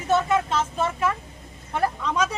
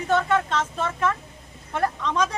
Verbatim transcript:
দরকার, কাজ দরকার, ফলে আমাদের